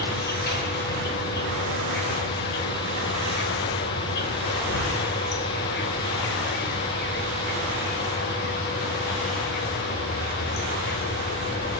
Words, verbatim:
(no speech)